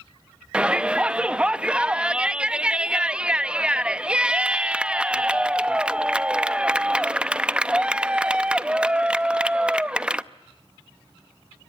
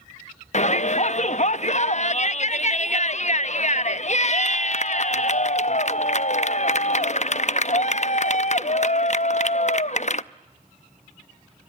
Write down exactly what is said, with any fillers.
Hustle, hustle! Oh, get it, get it, get it. You got it, you got it, you got it. Yeah!